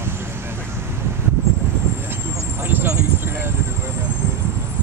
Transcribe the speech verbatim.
I just don't think it's true.